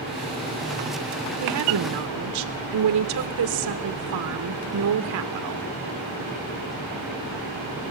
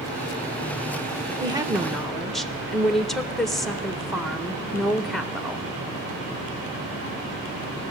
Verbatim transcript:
He had no knowledge, and when he took this second farm, no capital.